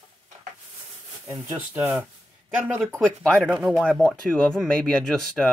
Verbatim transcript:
And just uh, got another quick bite. I don't know why I bought two of them. Maybe I just... Uh,